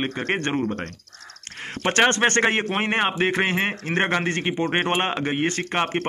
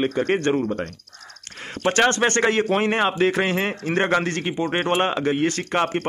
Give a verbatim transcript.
लिख करके जरूर बताएं। पचास पैसे का ये कॉइन है, आप देख रहे हैं इंदिरा गांधी जी की पोर्ट्रेट वाला। अगर ये सिक्का आपके